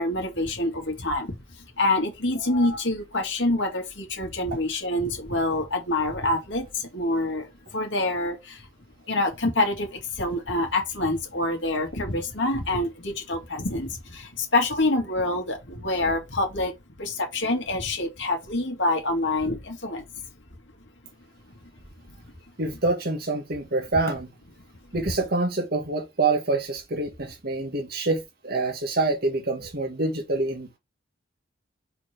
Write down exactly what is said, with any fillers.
motivation over time. And it leads me to question whether future generations will admire athletes more for their you know competitive excel, uh, excellence or their charisma and digital presence, especially in a world where public perception is shaped heavily by online influence. You've touched on something profound, because the concept of what qualifies as greatness may indeed shift as society becomes more digitally